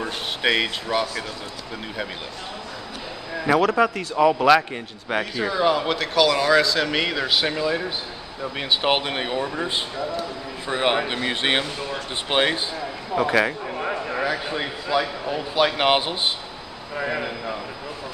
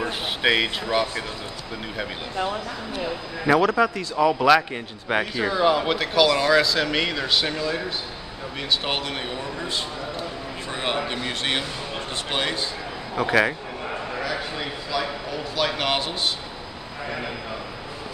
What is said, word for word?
Stage rocket of the, the new heavy lift. Now what about these all black engines back these here? These are uh, what they call an R S M E. They're simulators. They'll be installed in the orbiters for uh, the museum displays. Okay. And they're actually flight, old flight nozzles. And then uh,